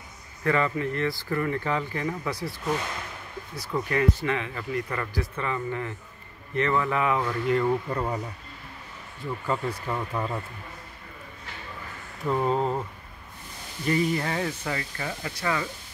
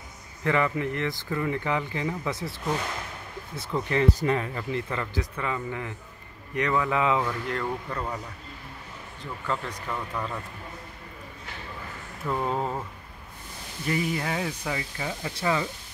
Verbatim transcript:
फिर आपने ये स्क्रू निकाल के ना बस इसको इसको खींचना है अपनी तरफ, जिस तरह हमने ये वाला और ये ऊपर वाला जो कप इसका उतारा था। तो यही है इस साइड का। अच्छा